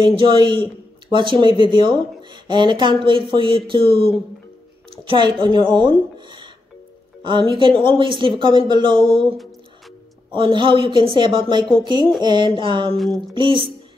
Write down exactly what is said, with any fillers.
Enjoy watching my video, and I can't wait for you to try it on your own. Um, you can always leave a comment below on how you can say about my cooking, and um, please